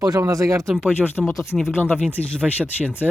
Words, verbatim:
spojrzał na zegar, to bym powiedział, że ten motocykl nie wygląda więcej niż dwadzieścia tysięcy.